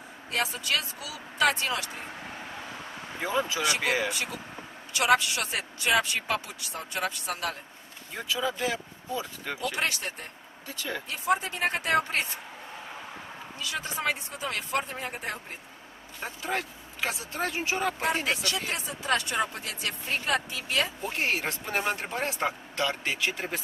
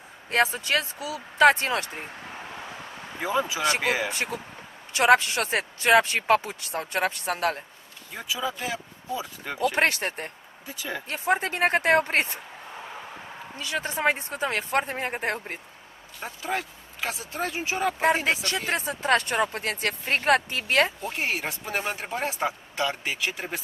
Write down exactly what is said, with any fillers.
îi asociez cu tații noștri. Eu am ciorapi și cu, și cu ciorapi și șoset, ciorapi și papuci sau ciorapi și sandale. Eu ciorap de aia port. Oprește-te. De ce? E foarte bine că te-ai oprit. Nici nu trebuie să mai discutăm, e foarte bine că te-ai oprit. Dar tragi, ca să tragi un ciorap pe tine. Dar de ce fie... trebuie să tragi ciorap pe tine? Ți-e fric la tibie? Ok, răspundem la întrebarea asta. Dar de ce trebuie să